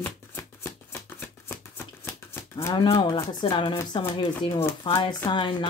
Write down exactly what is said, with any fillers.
I don't know. Like I said, I don't know if someone here is dealing with a fire sign,